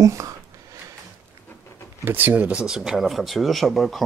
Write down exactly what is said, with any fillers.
Beziehungsweise das ist ein kleiner französischer Balkon.